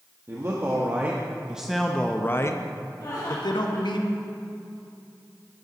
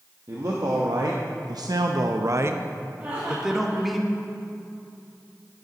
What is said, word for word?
They look all right, they sound all right, but they don't mean